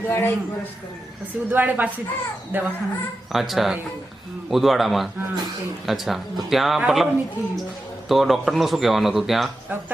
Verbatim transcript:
પછી ઉદવાડે પાછી દવાખાના. અચ્છા, ઉદવાડામાં. અચ્છા, તો ત્યાં મતલબ તો ડોક્ટર નું શું કહેવાનું હતું ત્યાં?